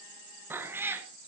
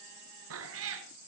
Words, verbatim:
(no speech)